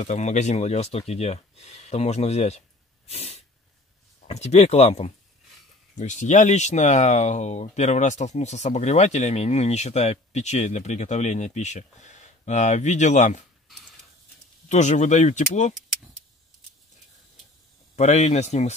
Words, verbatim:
Это магазин в Владивостоке, где это можно взять. Теперь к лампам. То есть я лично первый раз столкнулся с обогревателями, ну не считая печей для приготовления пищи, в виде ламп. Тоже выдают тепло. Параллельно с ним